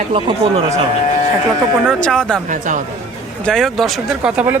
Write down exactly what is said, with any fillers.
এক লক্ষ পনেরো চাওয়া এক লক্ষ পনেরো চাওয়া দাম হ্যাঁ চাওয়া দাম যাই হোক দর্শকদের কথা বলে